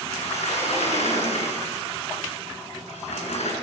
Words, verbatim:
(no speech)